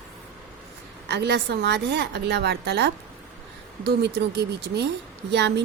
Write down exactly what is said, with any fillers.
अगला संवाद है, अगला वार्तालाप दो मित्रों के बीच में। यामिनी